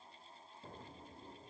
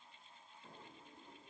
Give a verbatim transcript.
(no speech)